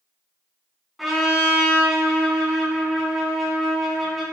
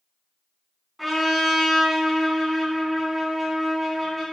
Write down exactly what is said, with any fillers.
(no speech)